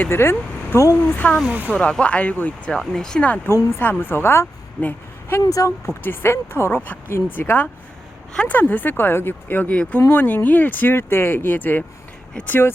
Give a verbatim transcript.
애들은 동사무소라고 알고 있죠. 네, 신안 동사무소가 네, 행정복지센터로 바뀐 지가 한참 됐을 거예요. 여기 여기 굿모닝 힐 지을 때 이게 이제 지어